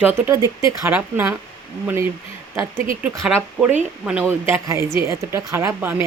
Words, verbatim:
যতটা দেখতে খারাপ না, মানে তার থেকে একটু খারাপ করেই মানে ও দেখায় যে এতটা খারাপ বা আমি